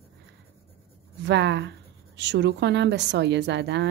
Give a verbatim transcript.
و شروع کنم به سایه زدن.